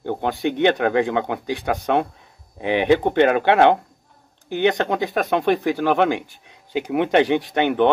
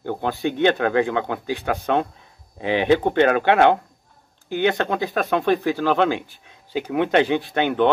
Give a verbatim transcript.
eu consegui, através de uma contestação, é, recuperar o canal. E essa contestação foi feita novamente. Sei que muita gente está em dó